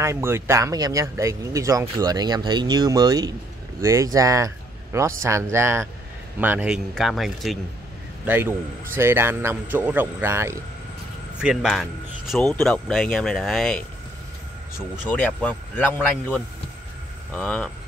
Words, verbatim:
hai mười tám anh em nhé. Đây những cái gioăng cửa này anh em thấy như mới, ghế da, lót sàn da, màn hình cam hành trình đầy đủ, sedan năm chỗ rộng rãi, phiên bản số tự động đây anh em này đấy, số số đẹp không, long lanh luôn đó.